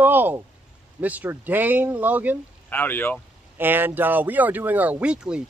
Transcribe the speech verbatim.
Oh, Mister Dane Logan. Howdy, y'all. And uh, we are doing our weekly